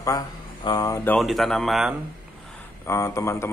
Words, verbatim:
apa uh, daun di tanaman, teman-teman. Uh,